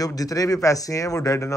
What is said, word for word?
जो जितने भी पैसे हैं वो डेड ना